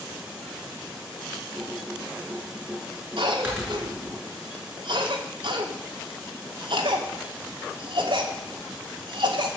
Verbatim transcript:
(no speech)